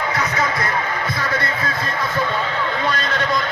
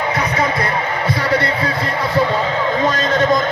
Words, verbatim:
Cascante, I saw the fifteen of someone, wine at the bottom.